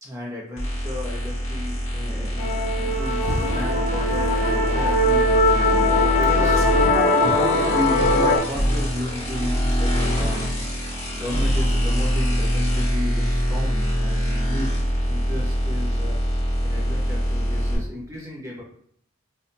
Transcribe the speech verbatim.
and adventure industry uh, includes land, water, and air tourism. The atmosphere is beautiful, and uh, government is promoting adventure tourism strongly, and the youth interest is uh, in adventure activities is increasing day by